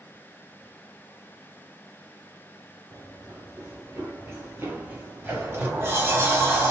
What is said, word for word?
(no speech)